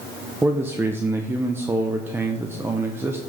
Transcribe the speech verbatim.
For this reason, the human soul retains its own existence.